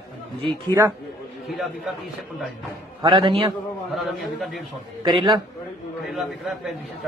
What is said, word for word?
जी। खीरा खीरा बिका तीस से पैंतालीस। हरा धनिया हरा धनिया बिका डेढ़ सौ। करेला करेला बिक रहा है पैंतीस से